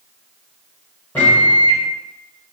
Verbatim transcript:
(no speech)